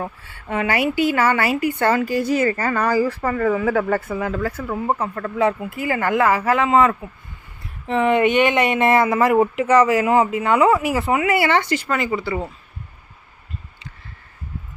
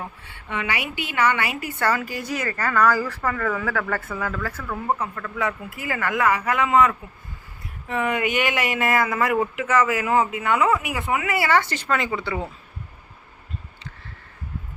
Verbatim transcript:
Ninety நான் ninety seven KG இருக்கேன். நான் யூஸ் பண்ணுறது வந்து டபுள் எக்ஸல் தான். டபுள் எக்ஸல் ரொம்ப கம்ஃபர்டபுளாக இருக்கும். கீழே நல்லா அகலமாக இருக்கும். ஏ லைனு அந்த மாதிரி ஒட்டுக்கா வேணும் அப்படின்னாலும் நீங்கள் சொன்னீங்கன்னா ஸ்டிச் பண்ணி கொடுத்துருவோம்.